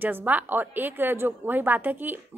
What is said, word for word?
जज्बा और एक जो वही बात है कि